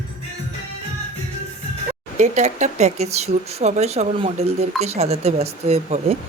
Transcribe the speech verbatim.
এটা একটা package shoot, সবাই সবার মডেলদেরকে সাজাতে ব্যস্ত হয়ে পড়ে।